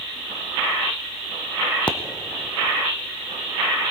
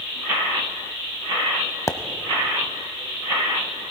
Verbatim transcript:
(no speech)